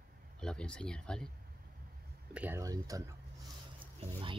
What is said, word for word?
Os la voy a enseñar, ¿vale? Fijaros el entorno. Yo me imagino